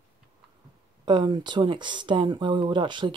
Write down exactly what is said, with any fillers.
um, to an extent where we would actually